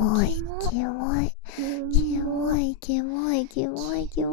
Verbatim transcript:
モいキモいキモいキモいキモいキモいキモい。